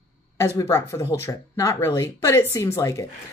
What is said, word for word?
as we brought for the whole trip. Not really, but it seems like it.